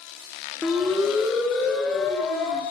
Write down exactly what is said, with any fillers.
(no speech)